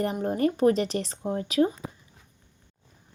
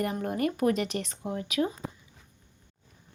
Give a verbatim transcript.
మందిరంలోనే పూజ చేసుకోవచ్చు.